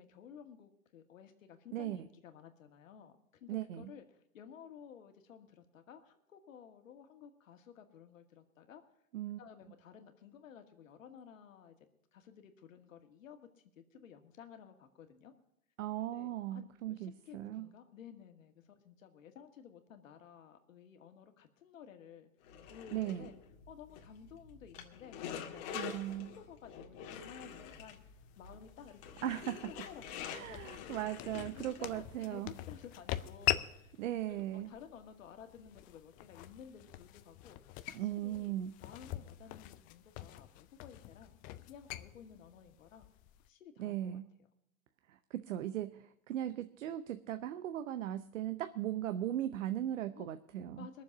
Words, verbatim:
겨울왕국 그 오에스티가 굉장히 네. 인기가 많았잖아요. 근데 네. 그거를 영어로 이제 처음 들었다가 한국어로 한국 가수가 부른 걸 들었다가 음. 그다음에 뭐 다른 나 궁금해 가지고 여러 나라 이제 가수들이 부른 거를 이어붙인 유튜브 영상을 한번 봤거든요. 근데 아 한 그런 게 몇십 있어요? 개국인가? 네네네. 그래서 진짜 뭐 예상치도 못한 나라의 언어로 같은 노래를 부르는데 네. 어 너무 감동도 있는데 그게 너무 음. 한국어가 너무 예민하니까 마음이 딱 이렇게 찡해졌어요. 그래 가지고 맞아요. 그럴 것 진짜 같아요. 외국들도 다니고 그 어 네. 다른 언어도 알아듣는 것도 몇 개가 있는데도 불구하고 확실히 음. 마음에 와닿는 그 정도가 외국어일 때랑 그냥 알고 있는 언어인 거랑 확실히 다른 것 네. 같아요. 그쵸. 이제 그냥 이렇게 쭉 듣다가 한국어가 나왔을 때는 딱 뭔가 몸이 반응을 할 것 음 같아요. 맞아요.